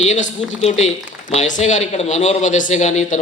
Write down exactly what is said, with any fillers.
ఈయన స్ఫూర్తితోటి మా ఎస్ఐ గారు ఇక్కడ మనోహరాబాద్ ఎస్ఐ కానీ